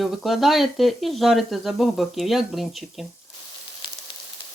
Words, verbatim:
Викладаєте і жарите з обох боків, як блинчики.